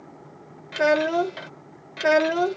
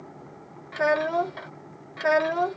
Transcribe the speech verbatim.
Mommy, mommy.